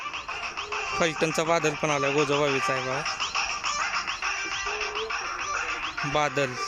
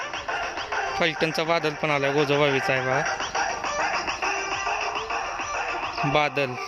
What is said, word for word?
फलटणचा बादल पण आला, गोजोबावीचा आहे बघा बादल।